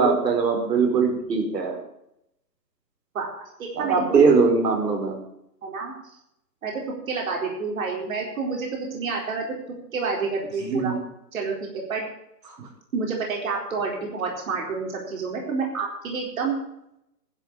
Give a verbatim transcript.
आपका जवाब बिल्कुल ठीक है। आप तेज हो इन मामलों में, है ना। मैं तो तुक्के लगा देती हूँ भाई, मैं को मुझे तो कुछ नहीं आता, मैं तो तुक्केबाजी करती हूँ पूरा। चलो ठीक है, बट मुझे पता है कि आप तो ऑलरेडी बहुत स्मार्ट हो इन सब चीजों में, तो मैं आपके लिए एकदम